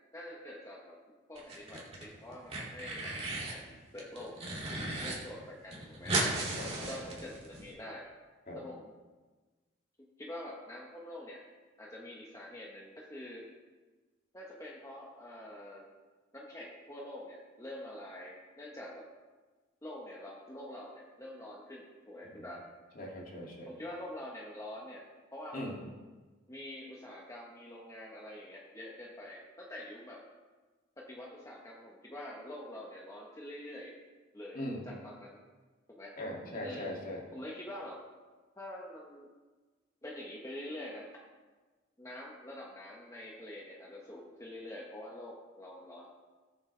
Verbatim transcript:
น่าจะเกิดจากแบบพวกแผ่นดินไหวจริงเพราะว่ามันทำให้เปลือกโลกไม่โดดไปกันถูกไหมก็เกิดสึนามิได้แต่ผมคิดว่าแบบน้ำท่วมโลกเนี่ยอาจจะมีอีกสาเหตุหนึ่งก็คือน่าจะเป็นเพราะน้ำแข็งทั่วโลกเนี่ยเริ่มละลายเนื่องจากแบบโลกเนี่ยเราโลกเราเนี่ยเริ่มร้อนขึ้นถูกไหมคุณดาใช่ครับใช่ใช่ผมคิดว่าโลกเราเนี่ยมันร้อนเนี่ยเพราะว่ามีอุตสาหกรรมมีโรงงานอะไรอย่างเงี้ยเยอะเกินไปตั้งแต่ยุคแบบปฏิวัติอุตสาหกรรมผมคิดว่าโลกเราเนี่ยร้อนขึ้นเรื่อยๆเลยจากตอนนั้นถูกไหมอ่าใช่ใช่ใช่ผมเลยคิดว่าแบบถ้ามันเป็นอย่างนี้ไปเรื่อยๆนะน้ำระดับน้ำในทะเลเนี่ยอาจจะสูงขึ้นเรื่อยๆเพราะว่าโลกเรามันร้อน